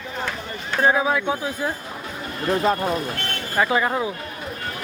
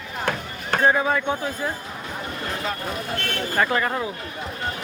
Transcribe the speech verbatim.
ভাই কত হয়েছে? এক লাখ আঠারো।